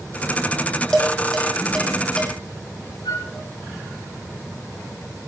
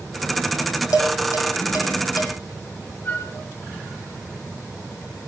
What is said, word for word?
(no speech)